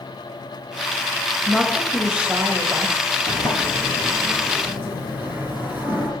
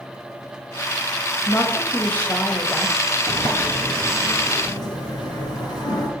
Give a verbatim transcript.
Not that he was shy or that.